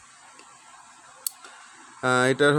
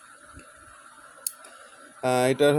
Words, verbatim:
এটার